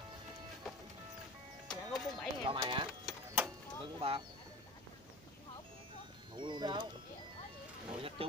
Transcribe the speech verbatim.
Nhận có bốn mươi bảy ngàn. Bao mày hả? Tôi cũng bao. Ngủ luôn đi. Ngồi nhắc chú.